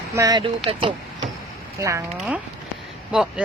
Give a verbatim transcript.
มาดูกระจกหลังเบาะ